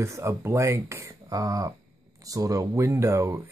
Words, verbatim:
with a blank uh, sort of window